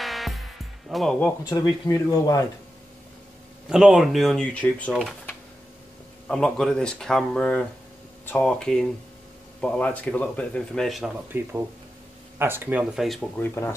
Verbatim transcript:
Hello, welcome to the Reed Community Worldwide. I know I'm new on YouTube, so I'm not good at this camera, talking, but I like to give a little bit of information out that people ask me on the Facebook group and ask